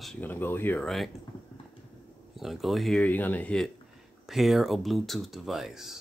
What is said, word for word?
So you're gonna go here, right? You're gonna go here, you're gonna hit pair or Bluetooth device.